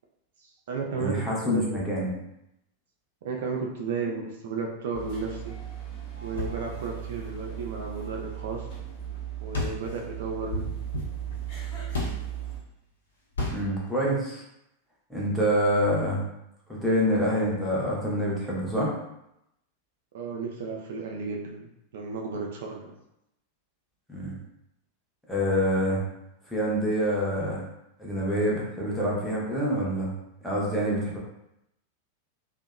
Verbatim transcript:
انا كمان حاسه مش مكاني. انا كمان كنت زيك، بستخدمها كنت اطور من نفسي، وبلعب كوره كتير دلوقتي مع مدرب خاص، وبدأ يطورني. مم. كويس. انت قلت لي ان الاهلي انت اكتر من نادي بتحبه، صح؟ اه، نفسي العب في الاهلي جدا لما اكبر ان شاء الله. مم. آه في أندية أجنبية بتحب تلعب فيها وكده ولا؟ قصدي يعني بتحب.